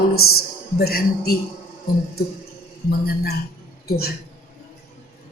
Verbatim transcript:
Paulus berhenti untuk mengenal Tuhan.